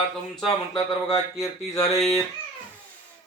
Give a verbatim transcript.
तुमचा म्हटलं तर बघा कीर्ती झाले.